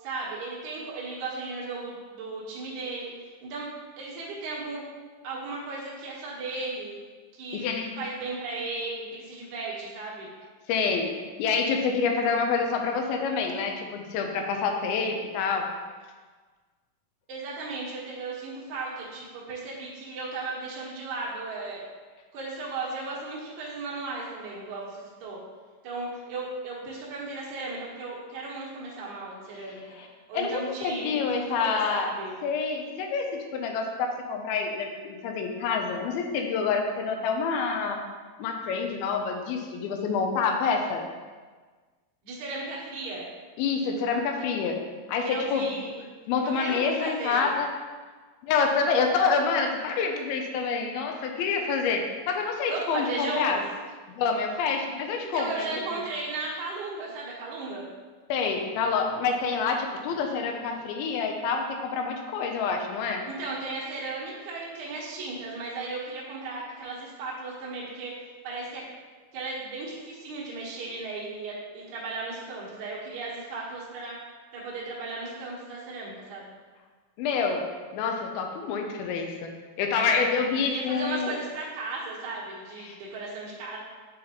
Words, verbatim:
sabe. Ele tem ele gosta de ir no jogo do time dele, então ele sempre tem algum alguma coisa que é só dele, E que que ele faz bem pra ele, que ele se diverte, sabe. Sei. E aí, tipo, você queria fazer uma coisa só pra você também, né, tipo, do seu pra passar o tempo e tal. Exatamente, eu te eu sinto falta, tipo, eu percebi que eu estava deixando de lado, eh, coisas que eu gosto, e eu gosto muito de coisas manuais também, igual você citou. Então eu eu por isso que eu perguntei da cerâmica, porque eu quero muito começar uma aula de cerâmica, ou Eu não sei então se você de viu pintura, essa sabe. sei, você já viu esse, tipo, negócio que dá pra você comprar e le e fazer em casa? Não sei se você viu agora, tá tendo até uma uma trend nova disso, de você montar a peça. De cerâmica fria. Isso, de cerâmica fria. Aí você, Eu tipo, vi. monta Eu uma quero muito mesa em fazer. casa Não, eu também, eu tô eu mano, eu toparia fazer isso também. Nossa, eu queria fazer. Só que eu não sei, Vamos tipo, onde fazer comprar. juntas? Vamos, eu fecho. Mas onde Então, eu compra já essas coisas? encontrei na Calunga, sabe a Calunga? Sei, na lo mas tem lá, tipo, tudo, a cerâmica fria e tal, tem que comprar um monte de coisa, eu acho, não é? Então, tem a cerâmica e tem as tintas, mas aí eu queria comprar aquelas espátulas também, porque parece que é que ela é bem dificinho de mexer, né, e a e trabalhar nos cantos. Aí eu queria as espátulas pra pra poder trabalhar nos cantos da cerâmica, sabe. Meu, nossa, eu topo muito fazer isso. Eu estava eu eu E vi queria fazer umas esse coisas pra casa, sabe, de decoração de casa.